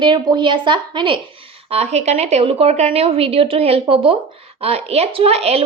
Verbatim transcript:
দেৰ পঢ়ি আছা হয়নে সেইকাৰণে তেওঁলোকৰ কাৰণেও ভিডিঅ'টো হেল্প হ'ব ইয়াত চোৱা এল